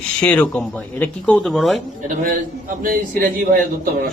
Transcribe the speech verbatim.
সেরকম ভাই। এটা কি কবুতর বড় ভাই? এটা ভাই আপনি সিরাজি ভাই ধরতে পারেন।